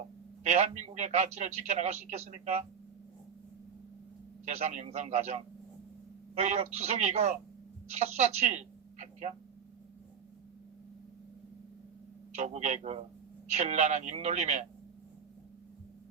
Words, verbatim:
대한민국의 가치를 지켜나갈 수 있겠습니까? 제삼 형성 과정, 의력 투성이 이거 샅샅이 그냥 조국의 그 현란한 입놀림에